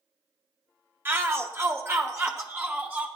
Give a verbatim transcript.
Ow, ow, ow, ow, ow, ow.